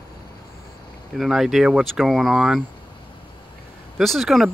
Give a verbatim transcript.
Get an idea what's going on. This is going to